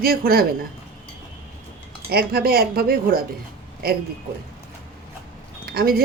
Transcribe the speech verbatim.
দিয়ে ঘোরাবে না, একভাবে একভাবে ঘোরাবে, একদিক করে। আমি